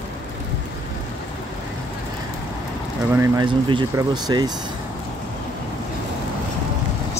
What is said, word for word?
Gravando aí mais um vídeo pra vocês.